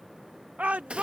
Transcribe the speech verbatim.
Advance!